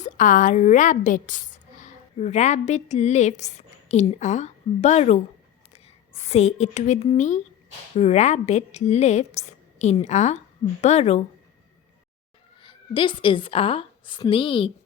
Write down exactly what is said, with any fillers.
are rabbits. Rabbit lives in a burrow. Say it with me. Rabbit lives in a burrow. This is a snake.